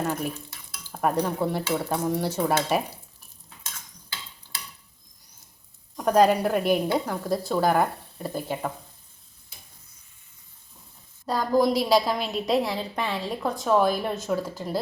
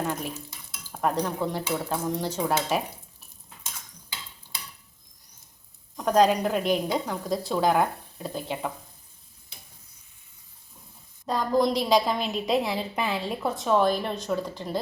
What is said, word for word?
കാണാറില്ലേ. അപ്പോൾ അത് നമുക്കൊന്ന് ഇട്ട് കൊടുക്കാം, ഒന്ന് ചൂടാവട്ടെ. അപ്പോൾ അതാ രണ്ടും റെഡി ആയിട്ടുണ്ട്. നമുക്കിത് ചൂടാറാൻ എടുത്ത് വയ്ക്കാം കേട്ടോ. ഇതാ ബൂന്തി ഉണ്ടാക്കാൻ വേണ്ടിയിട്ട് ഞാനൊരു പാനിൽ കുറച്ച് ഓയിൽ ഒഴിച്ചു കൊടുത്തിട്ടുണ്ട്.